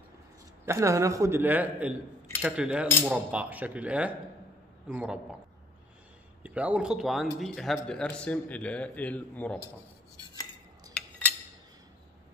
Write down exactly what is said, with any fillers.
احنا هناخد الايه شكل الايه المربع، شكل الايه المربع. يبقى اول خطوه عندي هبدا ارسم الايه المربع.